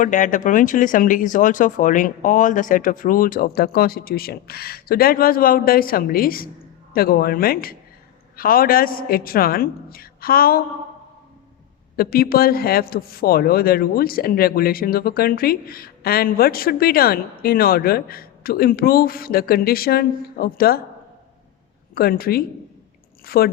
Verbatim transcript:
that the Provincial Assembly is also following all the set of rules of the Constitution. So that was about the assemblies, the government. How does it run? How the people have to follow the rules and regulations of a country, and what should be done in order to improve the condition of the country for